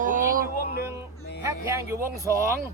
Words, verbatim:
ผมยิงอยู่วงหนึ่งฮักแพงอยู่วงสอง